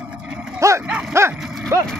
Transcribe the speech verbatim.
Hey! Hey!